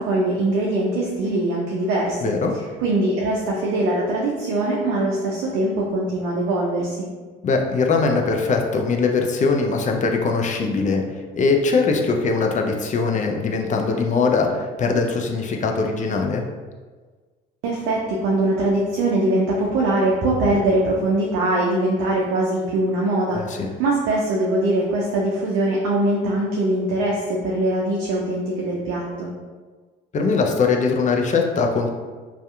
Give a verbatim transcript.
Coglie ingredienti e stili anche diversi, Vero? quindi resta fedele alla tradizione ma allo stesso tempo continua ad evolversi. Beh, il ramen perfetto, mille versioni ma sempre riconoscibile. E c'è il rischio che una tradizione, diventando di moda, perda il suo significato originale? In effetti, quando una tradizione diventa popolare può perdere profondità e diventare quasi più una moda, Eh sì. ma spesso devo dire questa diffusione aumenta anche l'interesse per le radici autentiche del piatto. Per me la storia dietro una ricetta conta